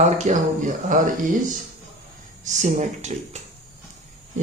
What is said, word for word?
Are क्या हो गया, आर इज सिमेट्रिक।